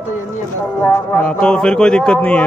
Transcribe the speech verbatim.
हाँ तो फिर कोई दिक्कत नहीं है।